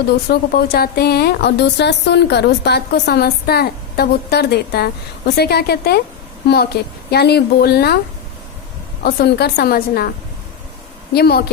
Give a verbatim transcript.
दूसरों को पहुंचाते हैं और दूसरा सुनकर उस बात को समझता है तब उत्तर देता है, उसे क्या कहते हैं? मौखिक। यानी बोलना और सुनकर समझना, ये मौखिक